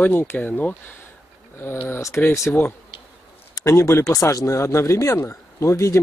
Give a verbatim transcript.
Тоненькая, но, э, скорее всего, они были посажены одновременно, но, видимо,